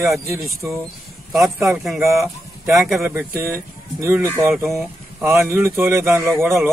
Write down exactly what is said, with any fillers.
అర్జీలు ఇస్తూ తాత్కాలికంగా ట్యాంకర్లు పెట్టి నీళ్లు తోలటం, ఆ నీళ్లు తోలే దానిలో కూడా